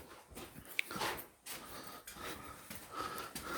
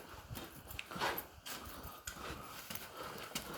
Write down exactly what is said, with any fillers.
(no speech)